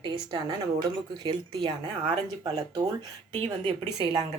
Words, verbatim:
டேஸ்டான நம்ம உடம்புக்கு ஹெல்த்தியான ஆரஞ்சு பழ தோல் டீ வந்து எப்படி செய்யலாங்க